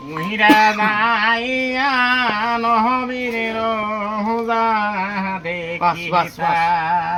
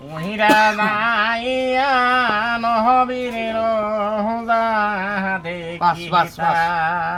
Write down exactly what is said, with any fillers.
নহবীর দেখি